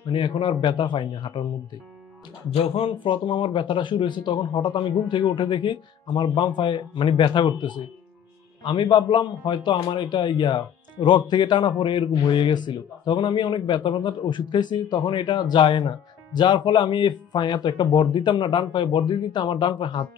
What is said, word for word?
মানে এখন আর ব্যথা পাই না হাঁটার মধ্যে। যখন প্রথম আমার ব্যথাটা শুরু হয়েছে তখন হঠাৎ আমি ঘুম থেকে উঠে দেখি আমার বাম পায়ে মানে ব্যথা করতেছে। আমি ভাবলাম হয়তো আমার এটা ইয়া রোগ থেকে টানা পড়ে এরকম হয়ে গেছিল। তখন আমি অনেক ব্যথা ব্যথার ওষুধ খাইছি, তখন এটা যায় না, যার ফলে আমি এই পায়ে এত একটা বর দিতাম না, ডান পায়ে বর দিতে দিতে আমার ডান পায়ে হাত